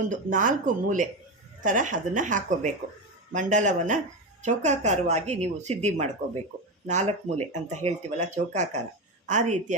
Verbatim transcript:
ಒಂದು ನಾಲ್ಕು ಮೂಲೆ ಥರ ಅದನ್ನು ಹಾಕ್ಕೋಬೇಕು. ಮಂಡಲವನ್ನು ಚೌಕಾಕಾರವಾಗಿ ನೀವು ಸಿದ್ಧಿ ಮಾಡ್ಕೋಬೇಕು. ನಾಲ್ಕು ಮೂಲೆ ಅಂತ ಹೇಳ್ತೀವಲ್ಲ, ಚೌಕಾಕಾರ, ಆ ರೀತಿಯ